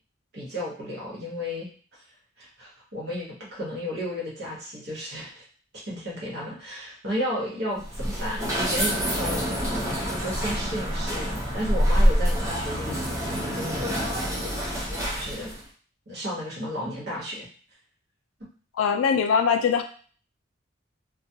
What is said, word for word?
比较无聊，因为我们也不可能有六月的假期，就是天天陪他们，可能要要怎么办？别人也不知道怎么办，就说先适应适应。但是我妈有在努力学这个，就是上那个什么老年大学。哇，那你妈妈真的